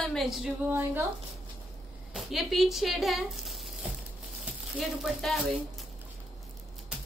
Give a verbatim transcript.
Image review आएगा। ये peach shade है, ये दुपट्टा है भाई,